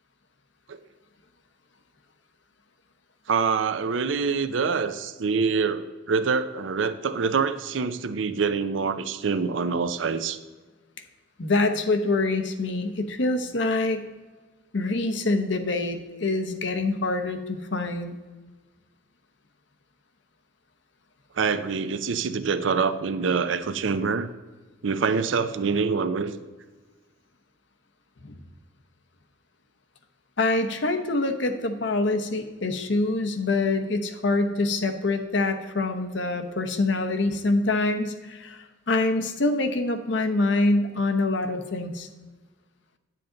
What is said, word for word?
Uh, it really does. The rhetor- rhet- rhetoric seems to be getting more extreme on all sides. That's what worries me. It feels like recent debate is getting harder to find. I agree. It's easy to get caught up in the echo chamber. You find yourself leaning one way. I try to look at the policy issues, but it's hard to separate that from the personality sometimes. I'm still making up my mind on a lot of things.